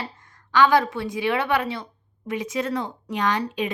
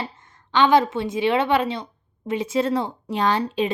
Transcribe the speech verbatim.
അവർ പുഞ്ചിരിയോടെ പറഞ്ഞു. വിളിച്ചിരുന്നു, ഞാൻ എടുത്തു.